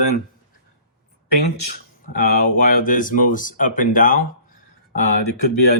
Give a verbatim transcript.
then pinch uh, while this moves up and down. Uh, there could be a